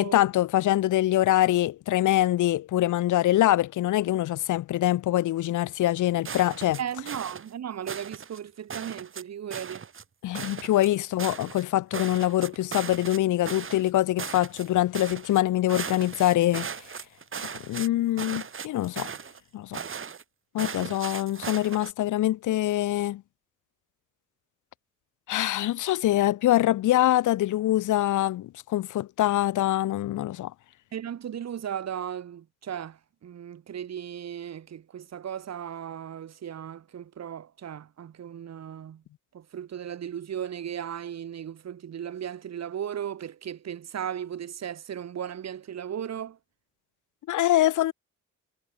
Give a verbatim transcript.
tanto facendo degli orari tremendi pure mangiare là, perché non è che uno c'ha sempre tempo poi di cucinarsi la cena, il pranzo, cioè Eh no, eh no, ma lo capisco perfettamente, figurati. eh, in più hai visto co- col fatto che non lavoro più sabato e domenica, tutte le cose che faccio durante la settimana mi devo organizzare. Mm, io non lo so, non lo so. Guarda, so- sono rimasta veramente. Ah, Non so se è più arrabbiata, delusa, sconfortata, non, non lo so. Sei tanto delusa da, cioè, mm, credi che questa cosa sia anche un pro, cioè, anche un uh, po' frutto della delusione che hai nei confronti dell'ambiente di lavoro perché pensavi potesse essere un buon ambiente di lavoro? Ma è